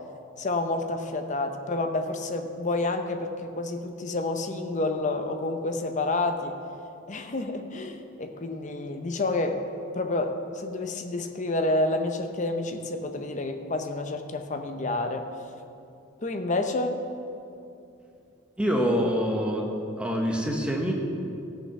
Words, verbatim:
Siamo molto affiatati. Poi vabbè, forse vuoi anche perché quasi tutti siamo single o comunque separati. E quindi diciamo che proprio se dovessi descrivere la mia cerchia di amicizie potrei dire che è quasi una cerchia familiare. Tu invece? Io ho gli stessi amici